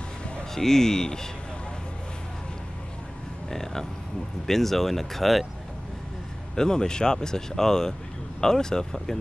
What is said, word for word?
Sheesh. Yeah, Benzo in the cut. This mother shop. It's a oh, oh, it's a fucking.